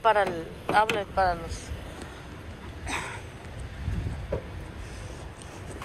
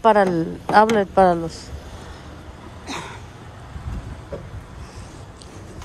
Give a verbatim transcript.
para el tablet, para los